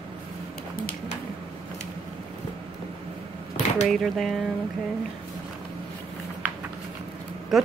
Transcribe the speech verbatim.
Okay. Greater than, okay.